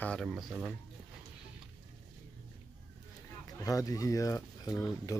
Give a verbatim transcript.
حارم مثلا. وهذه هي